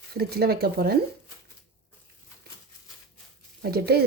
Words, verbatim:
ஃப்ரிட்ஜில் வைக்க போகிறேன். வச்சுட்டு